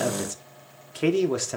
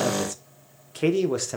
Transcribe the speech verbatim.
of it. Katie was